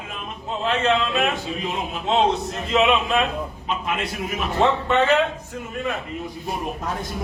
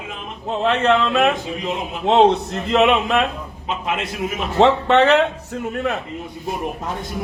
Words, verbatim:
wọ́n wá yà wọn mẹ́. wọ́n ò sì rí ọlọ́run mẹ́. wọ́n parẹ́ sínú mímọ́. wọ́n parẹ́ sínú mímọ́. èèyàn ò sì gbọ́dọ̀ parẹ́ sínú.